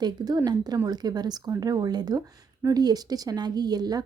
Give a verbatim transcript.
ತೆಗೆದು ನಂತರ ಮೊಳಕೆ ಬರೆಸ್ಕೊಂಡ್ರೆ ಒಳ್ಳೆಯದು. ನೋಡಿ ಎಷ್ಟು ಚೆನ್ನಾಗಿ ಎಲ್ಲ